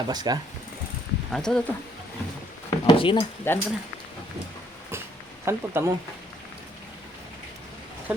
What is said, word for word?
Labas ka? Ah, ito, ito, ito. O, sige na. Daan ka na. Saan punta mo?